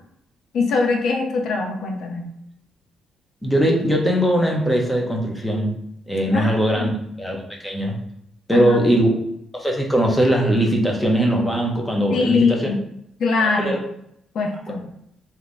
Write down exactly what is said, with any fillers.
¿Y sobre qué es tu trabajo? Cuéntame. Yo, le- yo tengo una empresa de construcción, eh, no es algo Ajá, grande, es algo pequeño, pero ajá. y, no sé si conoces las licitaciones en los bancos, cuando en licitaciones, Sí, claro, puesto.